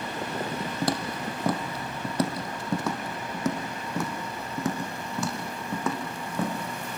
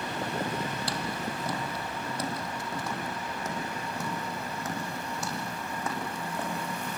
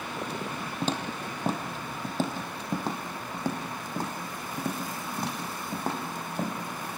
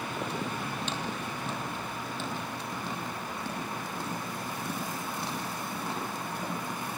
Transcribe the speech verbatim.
(no speech)